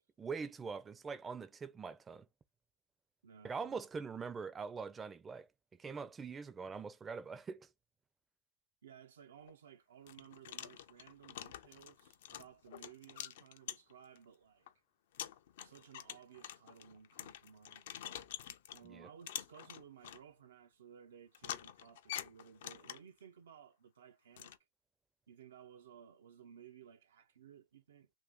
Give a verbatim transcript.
way too often. It's like on the tip of my tongue. No. Like I almost couldn't remember Outlaw Johnny Black. It came out two years ago, and I almost forgot about it. Yeah, it's like almost like I'll remember the most random details about the movie I'm trying to describe, but like such an obvious title won't come to mind. Um, yeah. I was discussing with my girlfriend actually the other day too. About this really good. What do you think about the Titanic? You think that was uh was the movie like accurate? You think?